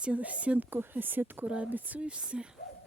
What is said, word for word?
сітку, сітку рабіцю і все.